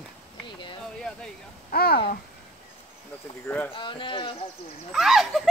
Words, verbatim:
There you go. Oh, yeah, there you go. Oh. Nothing to grab. Oh, no.